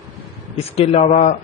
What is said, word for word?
इसके अलावा